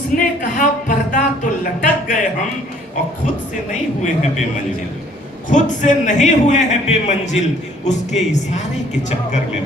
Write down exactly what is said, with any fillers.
उसने कहा पर्दा तो लटक गए हम और खुद से नहीं हुए हैं बेमंजिल, खुद से नहीं हुए हैं बेमंजिल, उसके इशारे के चक्कर में